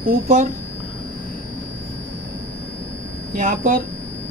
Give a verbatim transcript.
ऊपर यहाँ पर